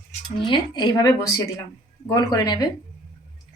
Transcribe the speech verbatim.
নিয়ে এইভাবে বসিয়ে দিলাম, গোল করে নেবে।